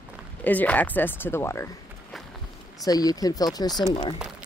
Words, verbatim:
is your access to the water. So you can filter some more.